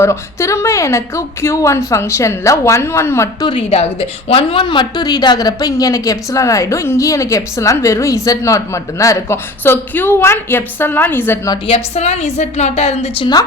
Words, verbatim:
வரும். திரும்ப எனக்கு கியூ ஒன் ஃபங்க்ஷனில் ஒன் ஒன் மட்டும் ரீட் ஆகுது. ஒன் ஒன் மட்டும் ரீட் ஆகுறப்ப இங்கே எனக்கு எப்சிலான் ஆகிடும், இங்கேயும் எனக்கு எப்சிலான் வெறும் இசட் நாட் மட்டும்தான் இருக்கும். So Q one epsilon Z not epsilon Z நாட்டாக இருந்துச்சுன்னா